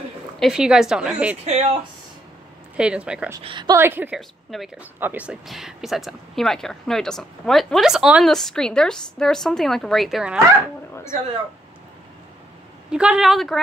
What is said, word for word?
If you guys don't know, Hayden. Chaos. Hayden's my crush. But like, who cares? Nobody cares, obviously. Besides him. He might care. No, he doesn't. What? What is on the screen? There's there's something like right there and I don't know what it was. I got it out. You got it out of the ground?